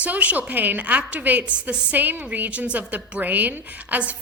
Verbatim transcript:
Social pain activates the same regions of the brain as